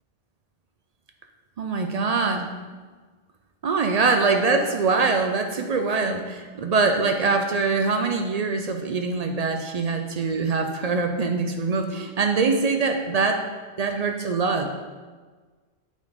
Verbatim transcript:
Oh my god. Oh my god, like that's wild. That's super wild. But like after how many years of eating like that, she had to have her appendix removed. And they say that that that hurts a lot.